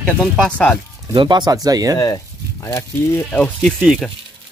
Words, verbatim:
Que é do ano passado. É do ano passado isso aí, né? É. Aí aqui é os que fica.